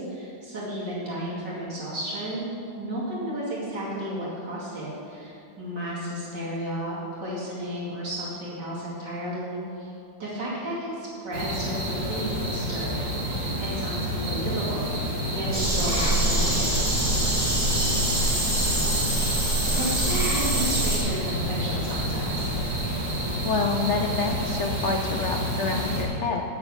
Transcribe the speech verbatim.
some even dying from exhaustion. No one knows exactly what caused it: mass hysteria, poisoning, or something else entirely. The fact that it spread so quickly is disturbing. It sounds unbelievable, yet it still happens. What's your history with infectious sometimes? Well, that event is so hard to wrap around your head.